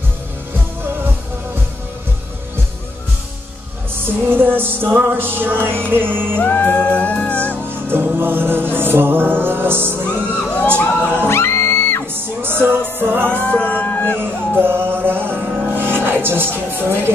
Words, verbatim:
See the stars shining bright. Don't wanna fall asleep tonight. You seem so far from me, but I, I just can't forget.